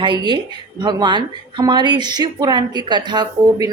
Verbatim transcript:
आइए भगवान हमारे शिव पुराण की कथा को बिना